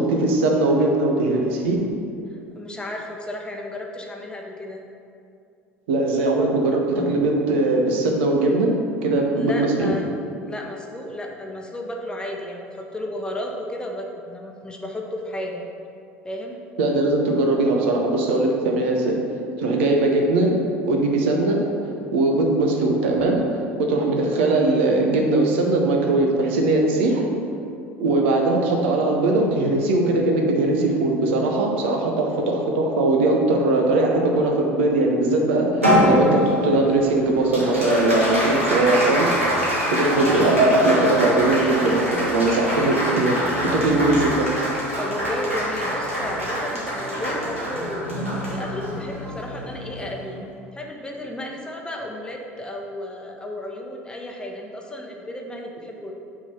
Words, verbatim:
في السمنة وجبنة وتهرسيه؟ مش عارفة بصراحة، يعني مجربتش أعملها قبل كده. لا ازاي، عمرك ما جربت تاكل بيض بالسمنة والجبنة كده بيض لا مسلوق؟ لا مسلوق، لا المسلوق باكله عادي، يعني بتحط له بهارات وكده وباكله، انما مش بحطه في حاجة. فاهم. لا ده لازم تجربيها بصراحة. بص اقول لك تعمليها ازاي. تروحي جايبة جبنة وتجيبي سمنة وبيض مسلوق تمام، وتروح مدخلة الجبنة والسمنة الميكروويف بحيث ان هي تسيح، وبعدها تحط عليها البيضة وتهرسيه وكده كأنك بتهرسي الفول. بصراحة بصراحة تحفة تحفة تحفة، ودي أكتر طريقة أحب أكلها في البيض يعني، بالذات بقى لو أنت هتحط لها دريسنج بصل مثلا ولا حاجات صغيرة كده، بتبقى بتبقى أحلى تحفة وجميلة جدا. أنا بصراحة بحب البيض وتاكل برز كمان. طب والله جميل. بص عامة أنا البيض باكله يعني أغلب، بحب بصراحة إن أنا إيه أقليه. بحب البيض المقلي، سواء بقى أومليت أو أو عيون، أي حاجة. أنت أصلا البيض المقلي بتحبه إيه؟